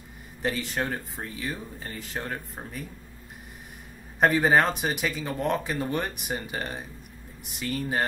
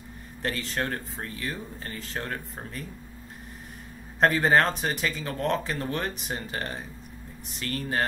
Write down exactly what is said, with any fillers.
that he showed it for you and he showed it for me? Have you been out uh, taking a walk in the woods and uh, seen uh,